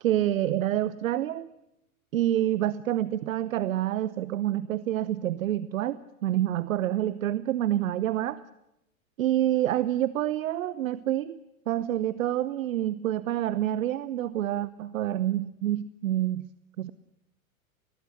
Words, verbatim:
que era de Australia y básicamente estaba encargada de ser como una especie de asistente virtual, manejaba correos electrónicos, manejaba llamadas y allí yo podía, me fui, cancelé todo mi, pude pagar mi arriendo, pude pagar mis, mis, mis cosas